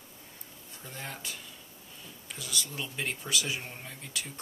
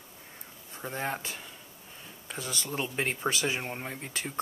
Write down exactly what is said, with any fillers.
for that, because this little bitty precision one might be too